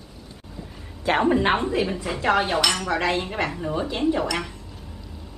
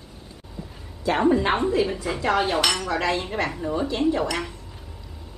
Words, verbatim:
Chảo mình nóng thì mình sẽ cho dầu ăn vào đây nha các bạn, nửa chén dầu ăn.